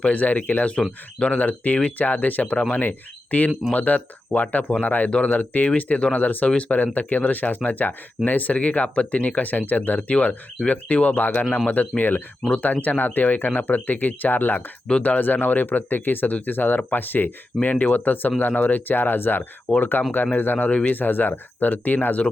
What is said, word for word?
रुपये जाहीर केले असून दोन हजार तेवीसच्या आदेशाप्रमाणे तीन मदत वाटप होणार आहे। दोन हजार तेवीस ते दोन हजार सव्वीसपर्यंत केंद्र शासनाच्या नैसर्गिक आपत्ती निकषांच्या धर्तीवर व्यक्ती व भागांना मदत मिळेल। मृतांच्या नातेवाईकांना प्रत्येकी चार लाख, दुधाळ जनावरे प्रत्येकी सदतीस हजार पाचशे, मेंढी व तत्सम जनावरे चार हजार, ओढकाम करणारी जनावरे वीस हजार तर तीन हजार